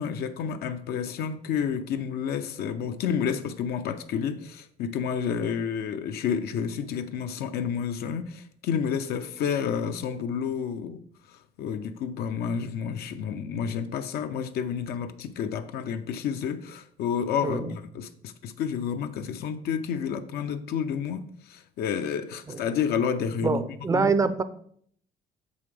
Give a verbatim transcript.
J'ai comme l'impression que qu'il nous laisse, bon, qu'il me laisse parce que moi en particulier, vu que moi je, je, je suis directement son N un, qu'il me laisse faire euh, son boulot. Euh, du coup, bah, moi, je- moi, je- moi, moi, j'aime pas ça. Moi, j'étais venu dans l'optique d'apprendre un peu chez eux. Euh, or, Ouais. euh, ce ce que je remarque, ce sont eux qui veulent apprendre tout de moi. Euh, c'est-à-dire alors des réunions. Bon, là, il n'a pas.